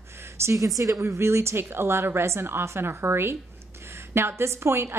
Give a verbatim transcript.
So you can see that we really take a lot of resin off in a hurry. Now at this point,